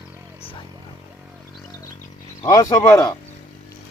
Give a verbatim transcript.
હા સભારા,